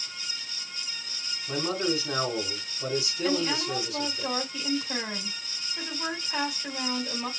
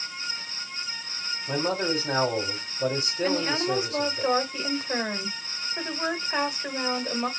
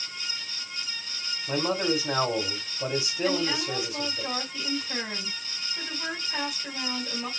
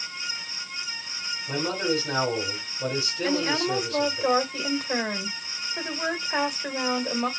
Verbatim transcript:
My mother is now old, but is And still the in the animals service of loved God. Dorothy in turn, for the word passed around among